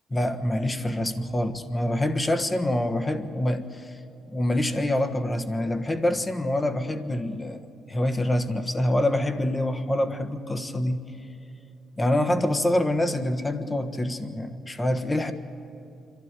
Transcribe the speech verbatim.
لا ماليش في الرسم خالص، ما بحبش ارسم وما بحب وما وماليش اي علاقه بالرسم، يعني لا بحب ارسم ولا بحب ال- هوايه الرسم نفسها، ولا بحب اللوح ولا بحب القصه دي. يعني انا حتى بستغرب الناس اللي بتحب تقعد ترسم، يعني مش عارف ايه الحاجه.